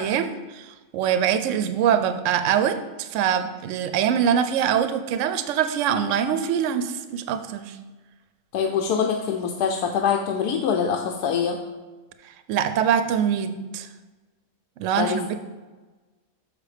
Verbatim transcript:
ايام، وبقيت الاسبوع ببقى اوت. فالايام اللي انا فيها اوت وكده بشتغل فيها اونلاين وفريلانس مش اكتر. طيب وشغلك في المستشفى تبع التمريض ولا الأخصائية؟ لا تبع التمريض. لو انا بس حبيت